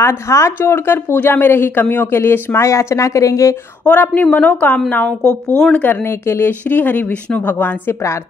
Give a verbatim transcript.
हाथ जोड़कर पूजा में रही कमियों के लिए क्षमा याचना करेंगे और अपनी मनोकामनाओं को पूर्ण करने के लिए श्री हरि विष्णु भगवान से प्रार्थना